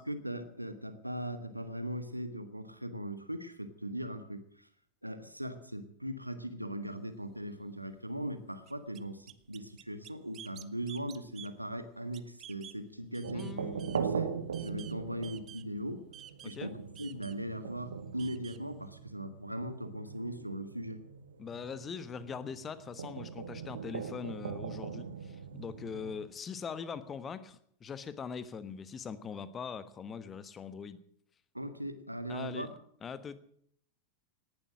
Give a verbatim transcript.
Parce que t'as pas, pas vraiment essayé de rentrer dans le truc, je vais te dire un truc. Euh, certes, c'est plus pratique de regarder ton téléphone directement, mais parfois tu es dans des situations où tu as besoin de ces appareils annexes, ces petits gadgets. Je vais t'envoyer une vidéo. Ok. Et d'aller la voir immédiatement parce que ça va vraiment te renseigner sur le sujet. Bah vas-y, je vais regarder ça. De toute façon, moi je compte acheter un téléphone euh, aujourd'hui. Donc euh, si ça arrive à me convaincre, j'achète un iPhone. Mais si ça me convainc pas, crois-moi que je reste sur Android. Ok. Allez, allez à tout.